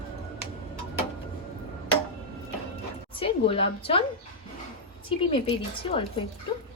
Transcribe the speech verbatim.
গোলাপ জল চিনি মেপে দিচ্ছি অল্প একটু।